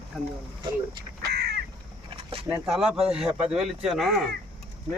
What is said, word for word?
అందువల్ల నేను తలా పది పదివేలు ఇచ్చాను.